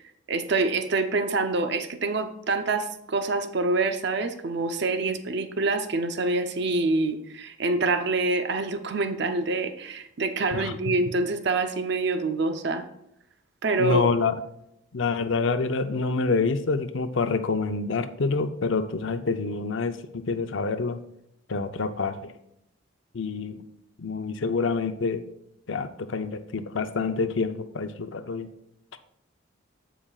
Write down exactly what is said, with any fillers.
Estoy, estoy pensando, es que tengo tantas cosas por ver, ¿sabes? Como series, películas, que no sabía si entrarle al documental de, de Karol G, entonces estaba así medio dudosa. Pero No, la, la verdad, Gabriela, no me lo he visto, así como para recomendártelo, pero tú sabes que si una vez empieces a verlo, te va a atrapar. Y muy seguramente te va a tocar invertir bastante tiempo para disfrutarlo bien.